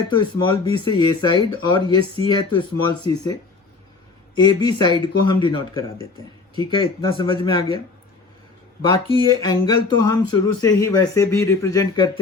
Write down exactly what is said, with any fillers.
तो small B से ये साइड और ये सी है तो स्मॉल सी से ए बी साइड को हम डिनोट करा देते हैं। ठीक है, इतना समझ में आ गया। बाकी ये एंगल तो हम शुरू से ही वैसे भी रिप्रेजेंट करते